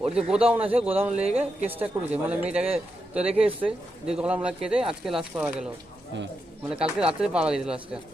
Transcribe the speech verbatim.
ওর যে গোদাউন আছে গোদাউন লেগে কেসটা করেছে, মানে মেয়েটাকে তো রেখে এসছে যে গলা মলা কেটে আজকে লাশ পাওয়া গেল, মানে কালকে রাত্রে পাওয়া গেছিল আজকে।